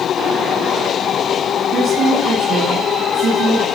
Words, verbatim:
Personal exit.